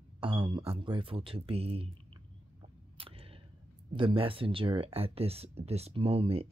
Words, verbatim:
Um, I'm grateful to be the messenger at this this moment